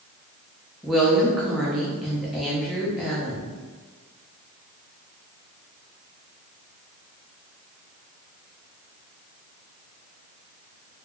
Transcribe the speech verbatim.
William Carney and Andrew Allen.